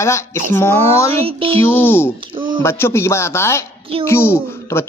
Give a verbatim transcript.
Small Q. बच्चों पे बात आता है क्यू, तो बच्चों